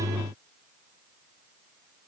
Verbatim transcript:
(no speech)